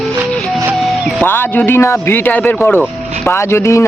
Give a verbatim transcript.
পা যদি না ভি টাইপের করো, পা যদি